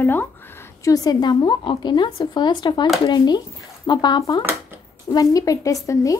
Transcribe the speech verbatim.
లో చూసేద్దాము ఓకేనా. సో ఫస్ట్ ఆఫ్ ఆల్ చూడండి మా పాప ఇవన్నీ పెట్టేస్తుంది.